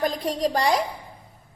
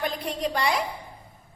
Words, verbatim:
लिखेंगे बाय